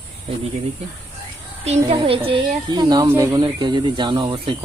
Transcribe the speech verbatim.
এদিকে দেখি তিনটা হয়েছে। কি নাম বেগুনের কেউ যদি জানো অবশ্যই